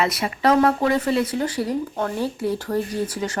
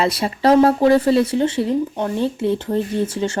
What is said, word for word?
লাল শাকটাও মা করে ফেলেছিল, সেদিন অনেক লেট হয়ে গিয়েছিল।